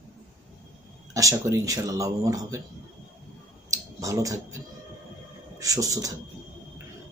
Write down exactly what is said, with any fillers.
আশা করি ইনশাআল্লাহ লাভবান হবেন। ভালো থাকবেন, সুস্থ থাকবেন।